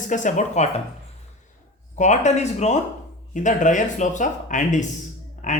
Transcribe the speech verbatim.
discuss about cotton. Cotton is grown in the drier slopes of Andes.